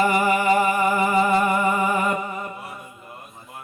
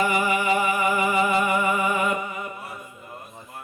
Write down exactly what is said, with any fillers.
(no speech)